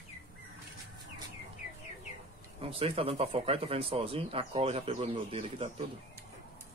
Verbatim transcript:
Não sei se tá dando pra focar, eu tô vendo sozinho. A cola já pegou no meu dedo aqui, tá tudo